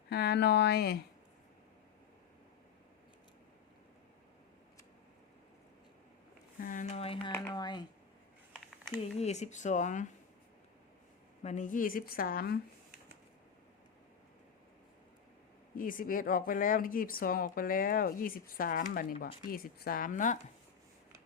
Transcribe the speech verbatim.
ฮานอยฮานอยฮานอยที่ยี่สิบสองวันนี้ยี่สิบสามยี่สิบเอ็ดออกไปแล้วนี่ยี่สิบสองออกไปแล้วยี่สิบสามบัดนี้บ่ยี่สิบสามเนาะ